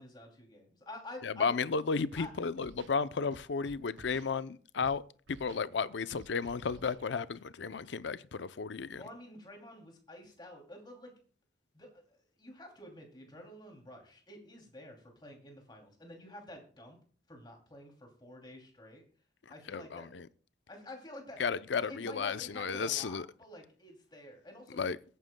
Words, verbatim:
his uh, two games. I, I, yeah, but I, I mean, look, look, he, he put look, LeBron put up forty with Draymond out. People are like, "What? Wait till Draymond comes back. What happens when Draymond came back? He put up forty again." Well, I mean, Draymond was iced out. Like, the, you have to admit, the adrenaline rush, it is there for playing in the finals, and then you have that dump for not playing for four days straight. I feel yeah, like I that, mean, I, I feel like that. Gotta gotta realize, you know, that's uh, but like it's there, and also like